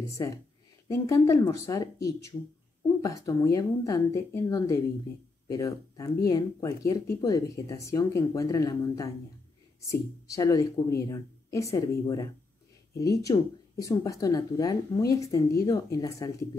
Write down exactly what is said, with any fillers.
ser. Le encanta almorzar ichu, un pasto muy abundante en donde vive, pero también cualquier tipo de vegetación que encuentra en la montaña. Sí, ya lo descubrieron, es herbívora. El ichu es un pasto natural muy extendido en las altiplanos.